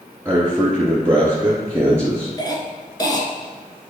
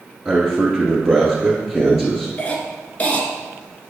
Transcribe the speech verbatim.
I refer to Nebraska, Kansas,